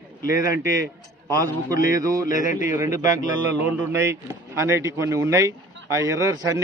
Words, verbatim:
లేదంటే పాస్బుక్ లేదు, లేదంటే రెండు బ్యాంకులలో లోన్లు ఉన్నాయి అనేటి కొన్ని ఉన్నాయి. ఆ ఎర్రర్స్ అన్ని